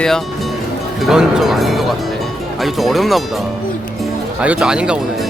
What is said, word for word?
그건 좀 아닌 것 같아. 아 이거 좀 어렵나 보다. 아 이거 좀 아닌가 보네.